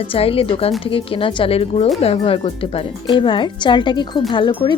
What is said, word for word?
চাইলে দোকান থেকে কেনা চালের গুঁড়ো ব্যবহার করতে পারেন। এবার চালটাকে খুব ভালো করে